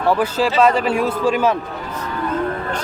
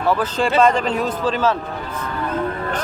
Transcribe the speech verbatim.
অবশ্যই পাওয়া যাবেন হিউজ পরিমাণ।